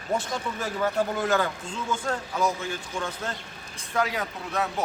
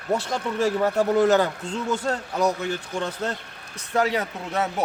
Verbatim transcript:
boshqa turdagi motobloklar ham qiziq bo'lsa, aloqaga chiqaverasizlar. Istalgan turdan bor.